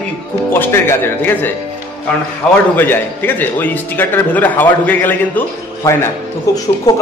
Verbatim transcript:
খুব কষ্টের কাজ এটা, ঠিক আছে, কারণ হাওয়া ঢুকে যায়, ঠিক আছে, ওই স্টিকারটার ভেতরে হাওয়া ঢুকে গেলে কিন্তু হয় না, তো খুব সূক্ষ্ম